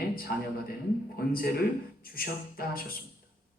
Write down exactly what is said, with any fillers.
자녀가 되는 권세를 주셨다 하셨습니다.